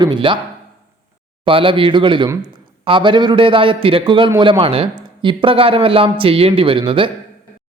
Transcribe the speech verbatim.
ില്ല പല വീടുകളിലും അവരവരുടേതായ തിരക്കുകൾ മൂലമാണ് ഇപ്രകാരമെല്ലാം ചെയ്യേണ്ടി വരുന്നത്.